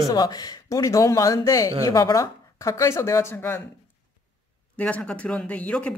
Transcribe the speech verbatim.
그래서 막 물이 너무 많은데 네. 이게 봐봐라. 가까이서 내가 잠깐 내가 잠깐 들었는데 이렇게